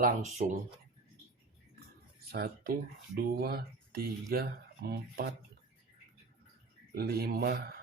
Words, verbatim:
langsung. Satu, dua, tiga, empat, lima,